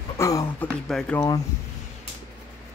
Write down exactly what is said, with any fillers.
Oh, put this back on.